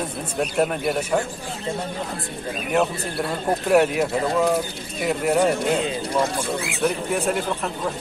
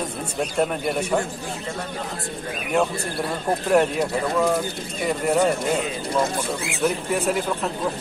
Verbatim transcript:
بالنسبه للثمن ديالها شحال؟ الثمن مية وخمسين درهم. مية وخمسين درهم الكوبله هذه ياك؟ هذا هو الخير ديالها هذه. اللهم بالنسبه لك البياسه اللي في القنت بواحد